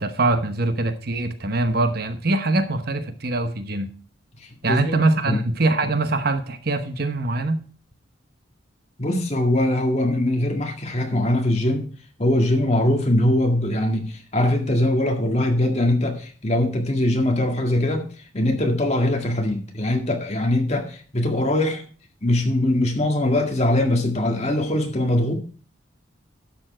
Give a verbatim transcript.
ترفعوا وتنزلوا كده كتير، تمام برضه. يعني في حاجات مختلفة كتير أوي في الجيم. يعني أنت بالظبط. مثلا في حاجة مثلا حابب تحكيها في الجيم معينة؟ بص، هو هو من من غير ما احكي حاجات معينه في الجيم، هو الجيم معروف ان هو ب- يعني عارف انت زي ما بقول لك والله بجد. يعني انت لو انت بتنزل الجيم هتعرف حاجه زي كده، ان انت بتطلع غيرك في الحديد. يعني انت يعني انت بتبقى رايح، مش مش معظم الوقت زعلان، بس انت على الاقل خالص بتبقى مضغوط.